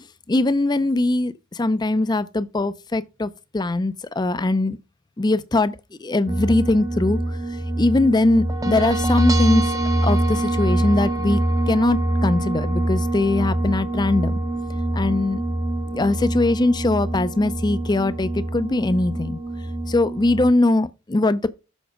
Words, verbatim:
Even when we sometimes have the perfect of plans, uh, and we have thought everything through, even then there are some things of the situation that we cannot consider because they happen at random. And uh, situations show up as messy, chaotic, it could be anything. So we don't know what the